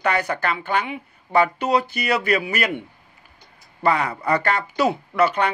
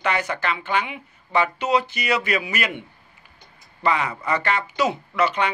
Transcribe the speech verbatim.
tai xả cam kháng bà tua chia viêm miền bà cạp tu đỏ kháng